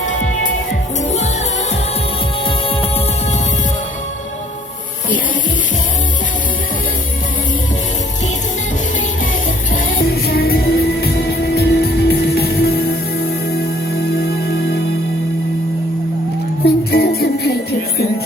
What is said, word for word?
มันเธอทำให้ทุกสิ่ง